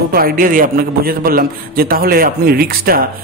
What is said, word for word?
ছোটো আইডিয়া দিয়ে আপনাকে বোঝাতে পারলাম যে তাহলে আপনি রিস্কটা